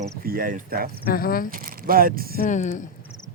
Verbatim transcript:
Fear and stuff. Uh-huh. But mm.